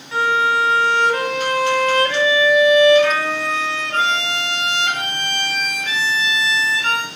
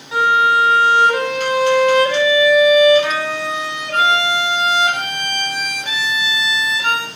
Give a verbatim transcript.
(no speech)